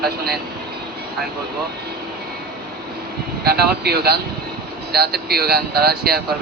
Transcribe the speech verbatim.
শুনেন আমি বলবো গানটা আমার প্রিয় গান, যাতে প্রিয় গান তারা শেয়ার করবে।